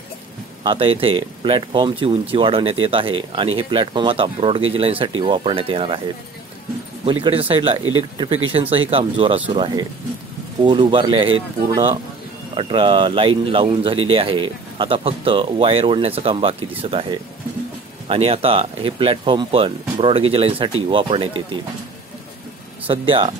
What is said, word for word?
आता येथे प्लॅटफॉर्मची उंची वाढवण्यात येत आहे आणि हे प्लॅटफॉर्म आता ब्रॉडगेज लाईनसाठी वापरण्यात येणार आहेत. पलीकडच्या साईडला इलेक्ट्रिफिकेशनचंही काम जोरात सुरू आहे. पोल उभारले आहेत, पूर्ण लाईन लावून झालेली आहे. आता फक्त वायर ओढण्याचं काम बाकी दिसत आहे आणि आता हे प्लॅटफॉर्म पण ब्रॉडगेज लाईनसाठी वापरण्यात येतील. सध्या